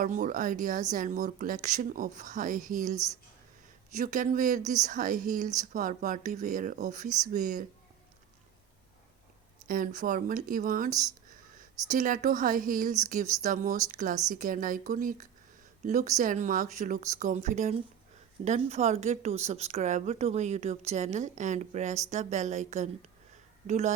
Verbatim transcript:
For more ideas and more collection of high heels, you can wear these high heels for party wear, office wear and formal events. Stiletto high heels gives the most classic and iconic looks and makes you look confident. Don't forget to subscribe to my YouTube channel and press the bell icon. Do like